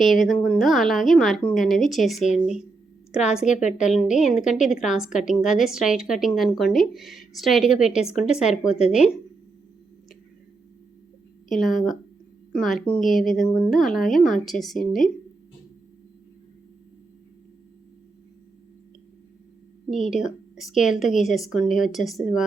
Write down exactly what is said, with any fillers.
ఏ విధంగా ఉందో అలాగే మార్కింగ్ అనేది చేసేయండి. క్రాస్గా పెట్టాలండి, ఎందుకంటే ఇది క్రాస్ కటింగ్. అదే స్ట్రైట్ కటింగ్ అనుకోండి, స్ట్రైట్గా పెట్టేసుకుంటే సరిపోతుంది. ఇలాగా మార్కింగ్ ఏ విధంగా ఉందో అలాగే మార్క్ చేసేయండి. నీట్గా స్కేల్తో గీసేసుకోండి, వచ్చేస్తుంది బాగా.